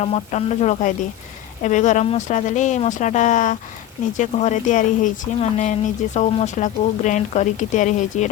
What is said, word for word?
ମଟନର ଝୋଳ ଖାଇଦିଏ। ଏବେ ଗରମ ମସଲା ଦେଲି। ମସଲାଟା ନିଜେ ଘରେ ତିଆରି ହେଇଛି, ମାନେ ନିଜେ ସବୁ ମସଲାକୁ ଗ୍ରାଇଣ୍ଡ କରିକି ତିଆରି ହେଇଛି।